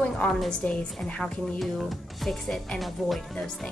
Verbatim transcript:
going on those days and how can you fix it and avoid those things.